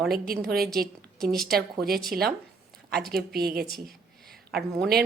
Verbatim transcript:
অনেক দিন ধরে যে জিনিসটার খোঁজে ছিলাম আজকে পেয়ে গেছি। আর মনের